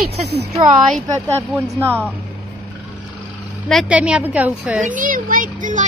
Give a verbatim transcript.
This is dry, but the other one's not. Let Demi have a go first. We need to wait the light.